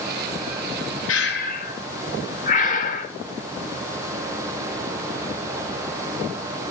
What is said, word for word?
(no speech)